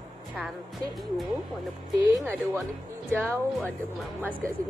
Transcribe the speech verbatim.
Cantik yuk, warna putih, ada warna hijau, ada emas kat sini.